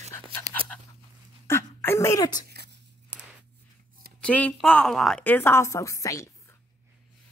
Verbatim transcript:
I made it. Team Paula is also safe.